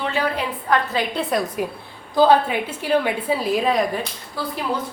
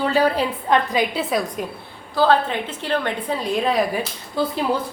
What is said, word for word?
shoulder और arthritis है उसे, तो आर्थराइटिस के लिए मेडिसिन ले रहा है अगर, तो उसकी मोस्ट